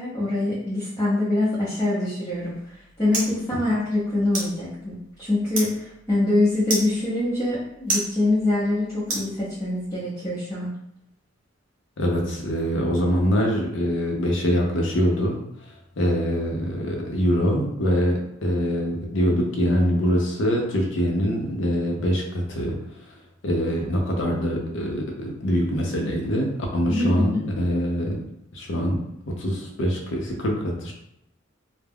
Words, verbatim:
Orayı listemde biraz aşağı düşürüyorum. Demek gitsem hayal kırıklığına uğrayacaktım. Çünkü yani dövizi de düşününce gideceğimiz yerleri çok iyi seçmemiz gerekiyor şu an. Evet, e, o zamanlar e, beşe yaklaşıyordu e, euro ve e, diyorduk ki yani burası Türkiye'nin e, beş katı. E, ne kadar da e, büyük meseleydi ama şu an e, şu an otuz beş kırk katı